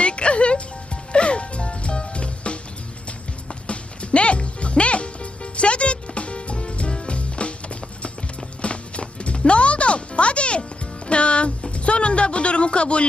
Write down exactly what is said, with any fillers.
Ne? Ne? Cedric! Ne oldu? Hadi! Ha, sonunda bu durumu kabul